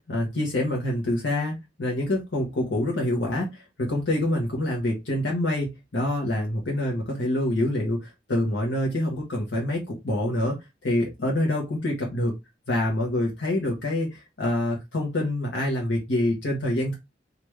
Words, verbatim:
Ờ, chia sẻ màn hình từ xa là những cái công cụ cụ rất là hiệu quả. Rồi công ty của mình cũng làm việc trên đám mây, đó là một cái nơi mà có thể lưu dữ liệu từ mọi nơi chứ hông có cần phải máy cục bộ nữa, thì ở nơi đâu cũng truy cập được và mọi người thấy được cái, ờ, thông tin mà ai làm việc gì trên thời gian thực.